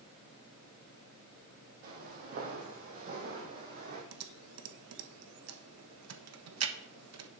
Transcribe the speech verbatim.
(no speech)